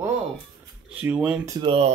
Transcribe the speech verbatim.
Whoa. She went to the